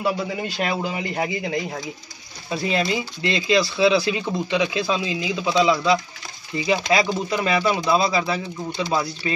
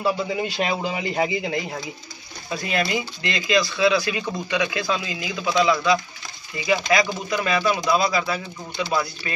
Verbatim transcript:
बंदे ने भी शै उड़न वाली हैगी कि नहीं हैगी। असीं एवें देख के असखर असीं भी कबूतर रखे, सानू इन्नी तो पता लगता। ठीक है, यह कबूतर मैं तुहानूं दावा करदा कि कबूतर बाजी च पे